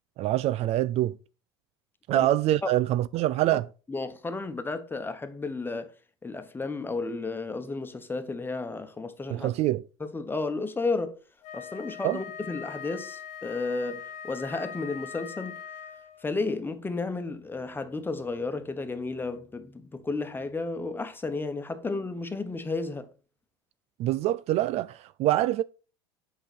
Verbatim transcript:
العشر حلقات دول، آه، قصدي الخمستاشر حلقة. مؤخرا بدأت أحب ال- الأفلام أو ال- قصدي المسلسلات اللي هي خمستاشر حلقة، القصير. المسلسلات- اه القصيرة. أصل أنا مش هقعد صح. أمط في الأحداث آه، وأزهقك من المسلسل. فليه ممكن نعمل آه، حدوتة صغيرة كده جميلة ب- ب- بكل حاجة وأحسن، يعني حتى المشاهد مش هيزهق. بالظبط. لا لا. وعارف